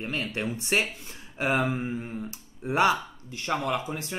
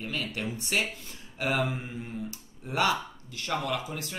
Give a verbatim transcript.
ovviamente è un se. Um, la, diciamo, la connessione